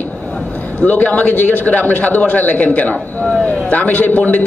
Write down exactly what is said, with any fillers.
লোকে আমাকে জিজ্ঞেস করে আপনি সাধু ভাষায় লেখেন কেন? তা আমি সেই পণ্ডিত